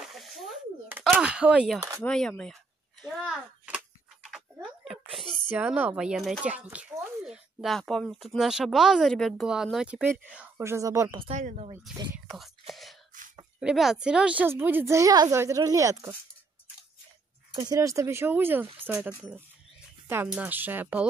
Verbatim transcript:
А, ой, моя моя. Я профессионал военной техники. Да, помню. Тут наша база, ребят, была, но теперь уже забор поставили новый. Теперь класс. Ребят, Сережа сейчас будет завязывать рулетку. Сережа там еще узел стоит оттуда. Там наше поло.